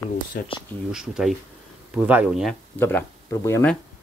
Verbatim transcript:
Luseczki już tutaj pływają, nie? Dobra, próbujemy?